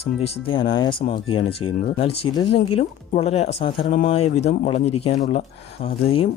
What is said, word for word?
സന്ദേശത്തെ അനായാസമാക്കുകയാണ് ചെയ്യുന്നത്. എന്നാൽ ചിലരിലെങ്കിലും വളരെ അസാധാരണമായ വിധം വളഞ്ഞിരിക്കാനുള്ള സാധ്യതയും